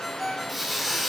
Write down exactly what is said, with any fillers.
(no speech)